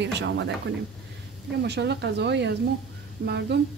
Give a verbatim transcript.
شما آماده کنیم دیگه. ماشاءالله غذاهایی از ما مردم